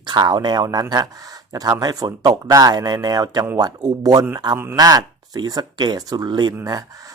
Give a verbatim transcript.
ขาวแนวนั้นฮะจะทำให้ฝนตกได้ในแนวจังหวัดอุบลอำนาจศรีสะเกษสุรินทร์นะ